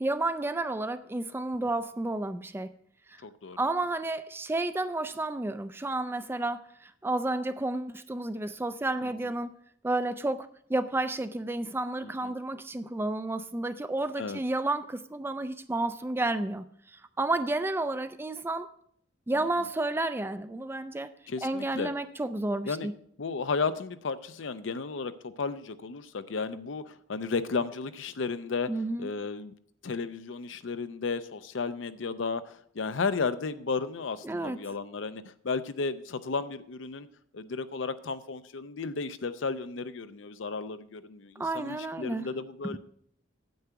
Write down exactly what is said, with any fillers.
Yalan genel olarak insanın doğasında olan bir şey. Çok doğru. Ama, hani, şeyden hoşlanmıyorum. Şu an mesela az önce konuştuğumuz gibi sosyal Hı hı. medyanın böyle çok yapay şekilde insanları Hı hı. kandırmak için kullanılmasındaki oradaki Evet. yalan kısmı bana hiç masum gelmiyor. Ama genel olarak insan Hı yalan hı. söyler yani. Bunu bence Kesinlikle. engellemek çok zor bir Yani, şey. bu hayatın bir parçası, yani, genel olarak toparlayacak olursak, yani, bu, hani, reklamcılık işlerinde, Hı hı. eee, televizyon işlerinde, sosyal medyada, yani, her yerde barınıyor aslında bu Evet. yalanlar. Hani, belki de satılan bir ürünün, eee, direkt olarak tam fonksiyonu değil de işlevsel yönleri görünüyor, zararları görünmüyor. İnsan Aynen öyle. ilişkilerinde de bu böy